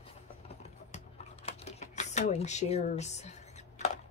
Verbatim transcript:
sewing shears.